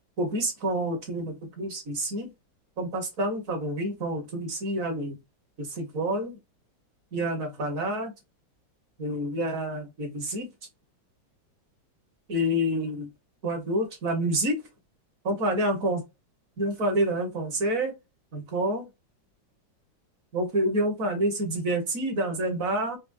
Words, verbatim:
Puisqu'on tourne un peu plus ici, comme passe-temps favori, on tourne ici, il y a les, les symboles, il y a la balade, il y a les visites, et quoi d'autre? La musique. On peut aller encore, on peut aller dans un concert, encore. On peut, on peut aller se divertir dans un bar,